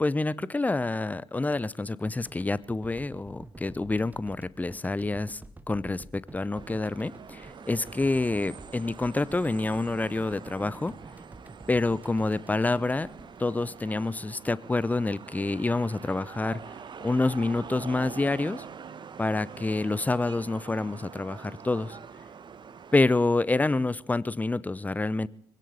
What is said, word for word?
Pues mira, creo que la una de las consecuencias que ya tuve, o que hubieron como represalias con respecto a no quedarme, es que en mi contrato venía un horario de trabajo, pero como de palabra todos teníamos este acuerdo en el que íbamos a trabajar unos minutos más diarios para que los sábados no fuéramos a trabajar todos. Pero eran unos cuantos minutos, o sea, realmente